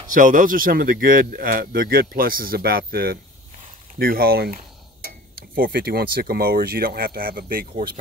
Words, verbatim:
So those are some of the good uh, the good pluses about the New Holland four fifty-one sickle mowers. You don't have to have a big horsepower